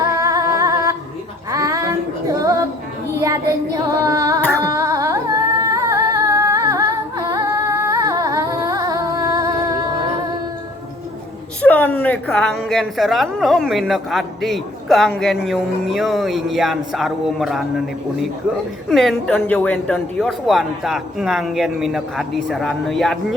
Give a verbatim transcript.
Antuk iadanya Sone kanggen serano minek adi kanggen nyumnya ingyan sarwa meranane punika nenten jawenten tios wantah nganggen minek adi serano yadnya